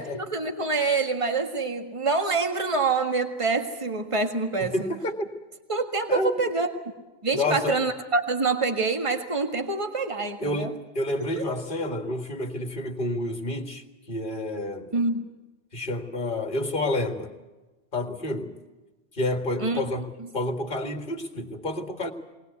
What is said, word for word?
O filme com ele, mas assim, não lembro o nome. É péssimo, péssimo, péssimo. Com o tempo eu vou pegando. vinte e quatro Nossa, anos nas costas não peguei, mas com o tempo eu vou pegar, entendeu? eu, eu lembrei de uma cena, um filme, aquele filme com o Will Smith, que é. Hum, Se chama Eu Sou a Lenda. Sabe o filme? Que é pós- hum, pós- pós-apocalíptico. Eu te explico. É pós-apocalíptico.